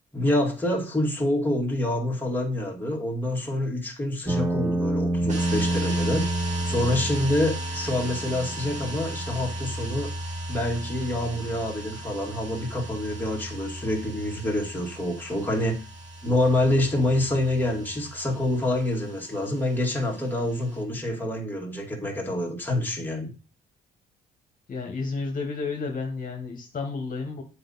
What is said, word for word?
Bir hafta full soğuk oldu, yağmur falan yağdı. Ondan sonra üç gün sıcak oldu böyle otuz otuz beş dereceler. Sonra şimdi şu an mesela sıcak ama işte hafta sonu belki yağmur yağabilir falan. Hava bir kapanıyor bir açılıyor. Sürekli bir rüzgar esiyor soğuk soğuk. Hani normalde işte Mayıs ayına gelmişiz. Kısa kollu falan gezilmesi lazım. Ben geçen hafta daha uzun kollu şey falan giyiyordum. Ceket meket alıyordum. Sen düşün yani. Yani İzmir'de bile öyle. Ben yani İstanbul'dayım.